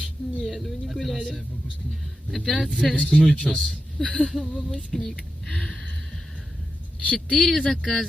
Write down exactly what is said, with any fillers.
Нет, мы не гуляли. Операция выпускник. Операция... Выпускной час. Выпускник. Четыре заказа.